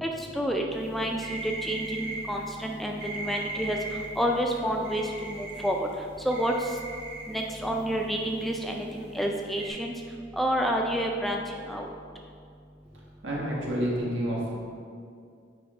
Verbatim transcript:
It's true, it reminds you that change is constant and then humanity has always found ways to move forward. So, what's next on your reading list? Anything else Asians, or are you uh, branching out? I'm actually thinking of